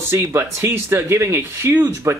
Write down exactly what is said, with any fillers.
See Batista giving a huge Batista